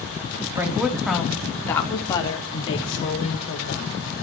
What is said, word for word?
Sprinkle with crumbs, dot with butter, and bake slowly until done.